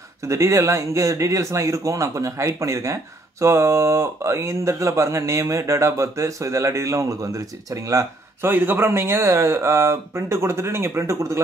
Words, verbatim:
So இந்த டீட்டெயிலாம் இங்கே டீட்டெயில்ஸ்லாம் இருக்கும், நான் கொஞ்சம் ஹைட் பண்ணியிருக்கேன். ஸோ இந்த இடத்துல பாருங்கள் name, date of birth, so இதெல்லாம் டீட்டெயிலும் உங்களுக்கு வந்துருச்சு சரிங்களா. ஸோ இதுக்கப்புறம் நீங்கள் பிரிண்ட்டு கொடுத்துட்டு நீங்கள் பிரிண்ட்டு கொடுத்துக்கலாம்.